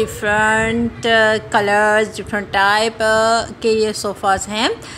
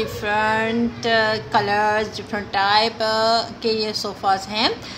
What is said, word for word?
Different colours, different type के ये sofas हैं।